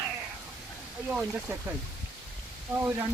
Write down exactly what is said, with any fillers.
അയ്യോ എൻ്റെ സ്റ്റെക്കായി.